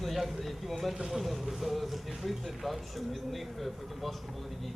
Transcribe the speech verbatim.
Як, які моменти можна закріпити, так, щоб від них потім важко було відійти?